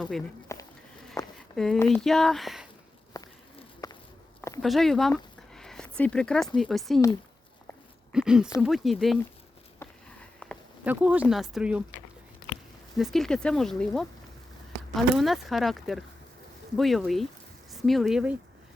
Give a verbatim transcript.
новини. Я бажаю вам в цей прекрасний осінній суботній день такого ж настрою, наскільки це можливо, але у нас характер бойовий, сміливий,